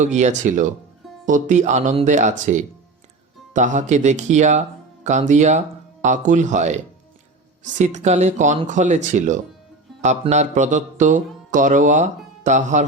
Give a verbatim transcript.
গিয়াছিল, অতি আনন্দে আছে। তাহাকে দেখিয়া কাঁদিয়া আকুল হয়। শীতকালে কনখলে ছিল, আপনার প্রদত্ত করোয়া তাহার